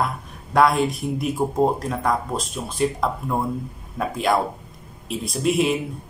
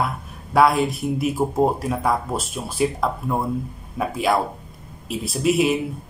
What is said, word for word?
dahil hindi ko po tinatapos yung sit-up noon na P out. Ibig sabihin,